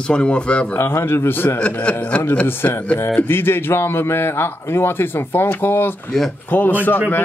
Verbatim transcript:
twenty-one forever. A hundred percent, man. A hundred percent, man. D J Drama, man. I, you want to take some phone calls? Yeah. Call us up, man.